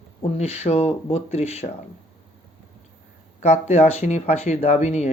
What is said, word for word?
উনিশশো বত্রিশ সাল। কাঁদতে আসিনি ফাঁসির দাবি নিয়ে